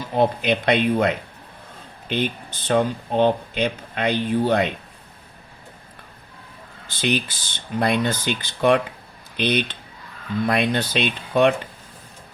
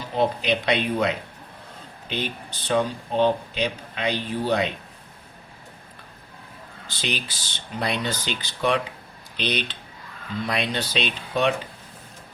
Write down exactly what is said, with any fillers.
of F I U I. Take sum of F I U I. six minus six cot, eight minus eight cot,